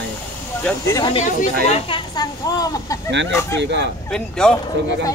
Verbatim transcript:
เดี๋ยวเดี๋ยวให้มีกระสุนไทยสั่งท่อมางั้นเอฟซีก็เป็นเดี๋ยว